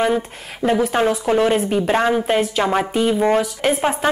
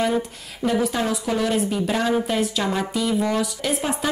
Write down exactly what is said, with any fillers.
Le gustan los colores vibrantes, llamativos. Es bastante